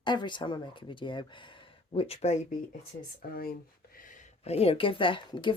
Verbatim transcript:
every time I make a video which baby it is I'm, uh, you know, give their give